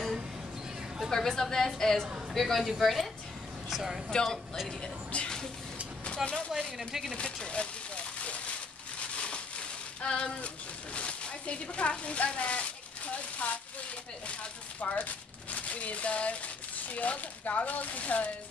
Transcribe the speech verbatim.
The purpose of this is we're going to burn it. Sorry. Don't light it. So I'm not lighting it. I'm taking a picture as we go. Um, our safety precautions are that it could possibly, if it has a spark, we need the shield, goggles, because